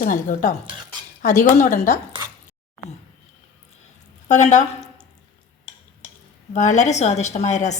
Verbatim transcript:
നൽകും കേട്ടോ. അധികമൊന്നും ഇടണ്ട. അപ്പോൾ കണ്ടോ, വളരെ സ്വാദിഷ്ടമായ രസം